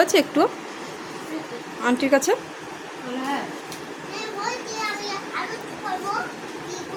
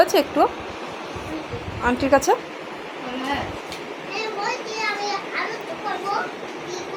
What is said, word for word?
আছে একটু আন্টির কাছে